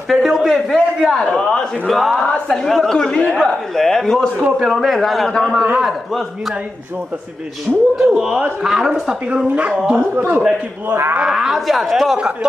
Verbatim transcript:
Perdeu o bebê, viado? Nossa, Nossa língua com língua. Leve, leve. Enroscou pelo menos, a língua tava amarrada. Duas minas aí juntas se beijando. Junto? Lógico. Caramba, você tá pegando mina duplo. Black Blue. Ah, viado, toca, toca.